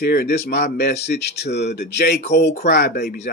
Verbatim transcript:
there, and this is my message to the J. Cole crybabies